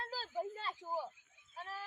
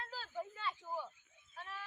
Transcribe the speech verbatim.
દઈ નાખ્યો અને